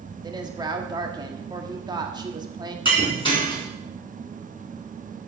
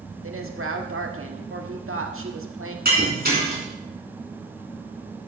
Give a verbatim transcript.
Then his brow darkened, for he thought she was playing him.